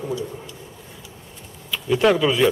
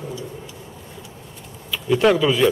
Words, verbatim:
Итак, друзья,